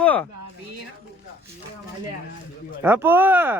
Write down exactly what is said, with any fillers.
Apo!